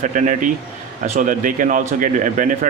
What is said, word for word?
fraternity uh, so that they can also get a benefit